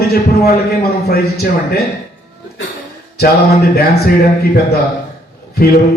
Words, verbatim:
చెప్పిన వాళ్ళకి మనం ప్రైజ్ ఇచ్చామంటే చాలా మంది డాన్స్ చేయడానికి పెద్ద ఫీల్